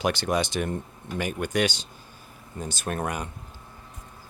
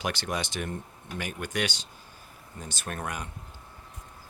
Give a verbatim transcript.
plexiglass to mate with this, and then swing around.